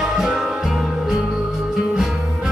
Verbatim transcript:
(no speech)